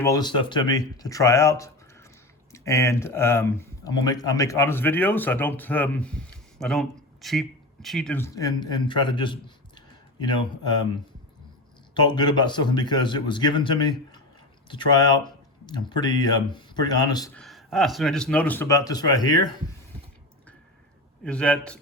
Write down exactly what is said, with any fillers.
all this stuff to me to try out, and um, I'm gonna make I make honest videos. I don't um, I don't cheat cheat and, and and try to just you know um, talk good about something because it was given to me to try out. I'm pretty um, pretty honest. Ah, so I just noticed about this right here is that